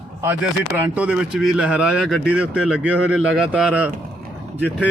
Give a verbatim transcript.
ਅੱਜ ਅਸੀਂ ਟੋਰਾਂਟੋ ਦੇ ਵਿੱਚ ਵੀ ਲਹਿਰਾਇਆ ਗੱਡੀ ਦੇ ਉੱਤੇ ਲੱਗੇ ਹੋਏ ਨੇ ਲਗਾਤਾਰ, ਜਿੱਥੇ